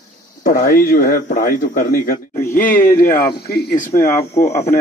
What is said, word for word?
पढ़ाई जो है पढ़ाई तो करनी करनी, ये जो आपकी इसमें आपको अपने